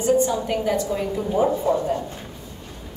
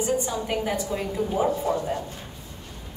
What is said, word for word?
Is it something that's going to work for them?